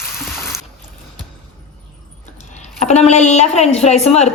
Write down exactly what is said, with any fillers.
അപ്പൊ നമ്മളെല്ലാ ഫ്രഞ്ച് ഫ്രൈസും